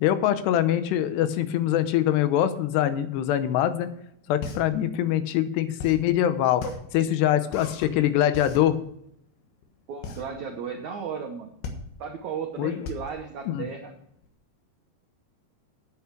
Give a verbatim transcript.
Eu, particularmente, assim, filmes antigos também eu gosto dos, ani- dos animados, né? Só que pra mim, filme antigo tem que ser medieval. Não sei se você já assistiu aquele Gladiador. Pô, Gladiador é da hora, mano. Sabe qual outro também? Oi? Pilares da Hum. Terra.